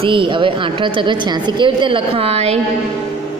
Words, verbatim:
C. હવે આઠ છગા છ્યાસી કેવી રીતે લખાય?